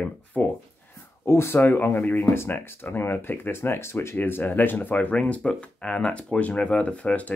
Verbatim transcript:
four. Also, I'm going to be reading this next. I think I'm going to pick this next, which is uh, Legend of the Five Rings book, and that's Poison River, the first